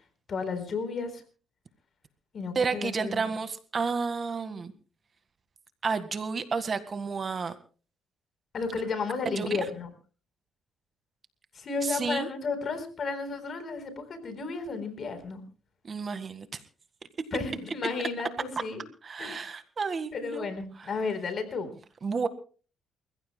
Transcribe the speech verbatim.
todas las lluvias. Y no ¿Será que ya entramos a, a lluvia? O sea, como a... A lo que le llamamos el invierno. Sí, o sea, sí. Para nosotros, para nosotros las épocas de lluvia son invierno. Imagínate. Pero, imagínate, sí. Ay, pero no. Bueno, a ver, dale tú. Bueno.